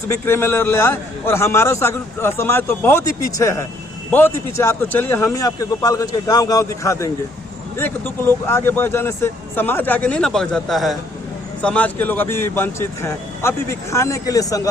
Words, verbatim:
भी क्रिमिनल ले आए और हमारा समाज तो बहुत ही पीछे है, बहुत ही पीछे। आप तो चलिए हम ही आपके गोपालगंज के गांव गांव दिखा देंगे। एक दो लोग आगे बढ़ जाने से समाज आगे नहीं ना बढ़ जाता है। समाज के लोग अभी भी वंचित हैं, अभी भी खाने के लिए संघर्ष